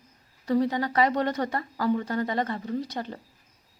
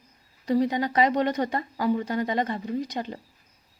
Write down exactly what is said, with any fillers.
तुम्ही त्यांना काय बोलत होता? अमृतानं त्याला घाबरून विचारलं.